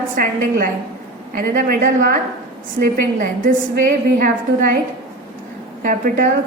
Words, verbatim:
standing line, and in the middle one sleeping line. This way we have to write capital